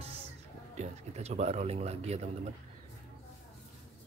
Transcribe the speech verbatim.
Ya, kita coba rolling lagi ya teman-teman.